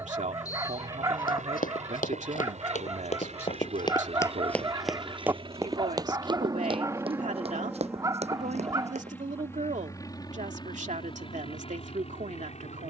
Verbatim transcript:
himself upon having the head better turned to the mares for such work, as he called it. "You boys, keep away. You've had enough. I'm going to give this to the little girl," Jasper shouted to them as they threw coin after coin.